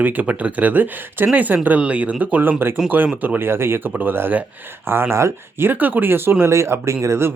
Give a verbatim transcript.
அறிவிக்கப்பட்டிருக்கிறது. சென்னை சென்ட்ரலில் இருந்து கொல்லம் வரைக்கும் கோயம்புத்தூர் வழியாக இயக்கப்படுவதாக. ஆனால் இருக்கக்கூடிய சூழ்நிலை அப்படிங்கிறது